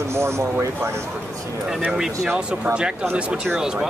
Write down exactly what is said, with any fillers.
More and more wayfinders for casinos. And then we can also project on this material as well.